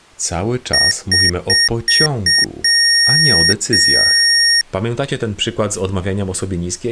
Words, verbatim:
Cały czas mówimy o pociągu, a nie o decyzjach. Pamiętacie ten przykład z odmawianiem osobie niskiej?